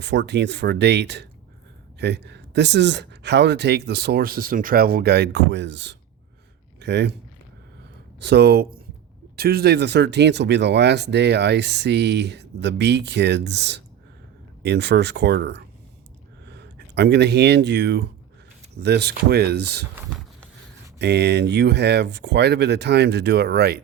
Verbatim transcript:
fourteenth for a date. Okay, this is how to take the Solar System Travel Guide quiz. Okay, so Tuesday the thirteenth will be the last day I see the B kids in first quarter. I'm going to hand you this quiz, and you have quite a bit of time to do it right.